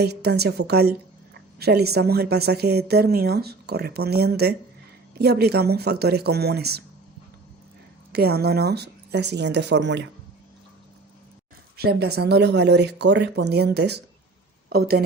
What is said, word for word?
distancia focal, realizamos el pasaje de términos correspondiente y aplicamos factores comunes, quedándonos la siguiente fórmula. Reemplazando los valores correspondientes, obtenemos